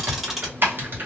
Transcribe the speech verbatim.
(no speech)